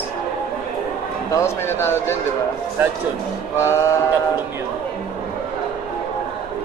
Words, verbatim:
Tapos may nanalo dyan, di ba? Rachel. Wow. Tatlong yun.